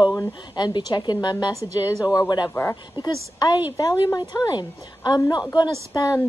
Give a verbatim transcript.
phone and be checking my messages or whatever, because I value my time. I'm not gonna spend